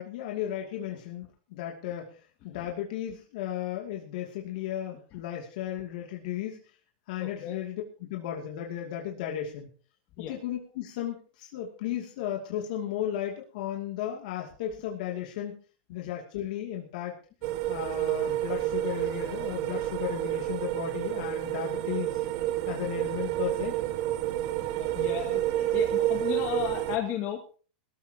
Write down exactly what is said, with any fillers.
Yeah, and you rightly mentioned that uh, diabetes uh, is basically a lifestyle-related disease, and it's Okay. related to metabolism. That is that is digestion. Okay, Yeah. could you please some so please uh, throw some more light on the aspects of digestion which actually impact uh, blood sugar regu- uh, blood sugar regulation in the body and diabetes as an ailment per se? Yeah. Yeah, you know, uh, as you know,